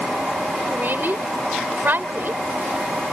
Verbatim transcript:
Really? Frankly?